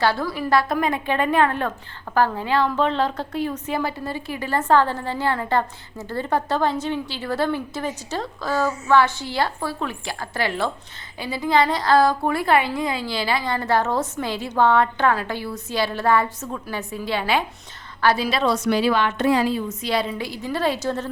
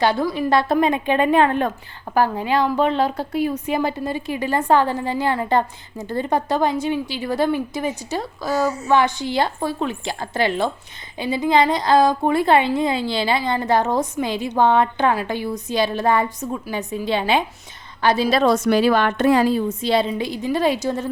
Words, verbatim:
അതും ഉണ്ടാക്കാൻ മെനക്കേട് തന്നെയാണല്ലോ. അപ്പോൾ അങ്ങനെ ആകുമ്പോൾ ഉള്ളവർക്കൊക്കെ യൂസ് ചെയ്യാൻ പറ്റുന്ന ഒരു കിടിലൻ സാധനം തന്നെയാണ് കേട്ടോ. എന്നിട്ടതൊരു പത്തോ പതിനഞ്ച് മിനിറ്റ് ഇരുപതോ മിനിറ്റ് വെച്ചിട്ട് വാഷ് ചെയ്യുക, പോയി കുളിക്കുക, അത്രേ ഉള്ളൂ. എന്നിട്ട് ഞാൻ കുളി കഴിഞ്ഞ് കഴിഞ്ഞ് കഴിഞ്ഞാൽ ഞാനിതാ റോസ്മേരി വാട്ടറാണ് കേട്ടോ യൂസ് ചെയ്യാറുള്ളത്. ആൽപ്സ് ഗുഡ്നെസ്സിൻ്റെ ആണ്, അതിൻ്റെ റോസ്മേരി വാട്ടർ ഞാൻ യൂസ് ചെയ്യാറുണ്ട്. ഇതിൻ്റെ റേറ്റ് വന്നിട്ട്